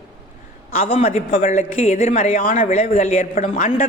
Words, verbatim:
அவமதிப்பவர்களுக்கு எதிர்மறையான விளைவுகள் ஏற்படும். அண்ட